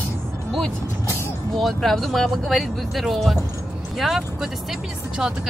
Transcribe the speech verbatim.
Будь. Вот, правда, мама говорит, будь здорова. Я в какой-то степени сначала такая